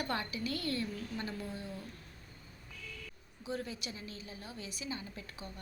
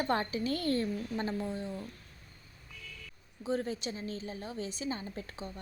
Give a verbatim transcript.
వాటిని మనము గోరువెచ్చని నీళ్ళలో వేసి నానబెట్టుకోవాలి.